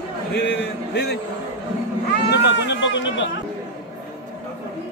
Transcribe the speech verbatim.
Didi, Didi. Kunyapa, kunyapa, kunyapa.